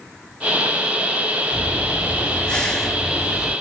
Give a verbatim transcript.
(no speech)